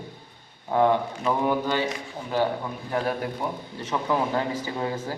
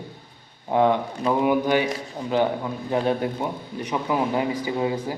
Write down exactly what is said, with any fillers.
নবম অধ্যায় আমরা এখন যা যা দেখবো, যে সপ্তম অধ্যায় মিস্টেক হয়ে গেছে,